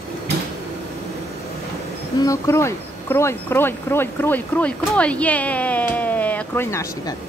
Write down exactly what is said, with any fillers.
Ну, кроль, кроль, кроль, кроль, кроль, кроль, кроль, е, кроль наш, ребят.